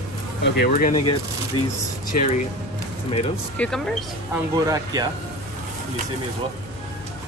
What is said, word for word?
Okay, we're gonna get these cherry tomatoes. Cucumbers? Anguracchia. Can you see me as well?